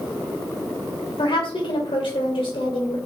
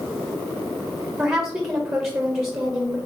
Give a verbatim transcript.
Perhaps we can approach their understanding with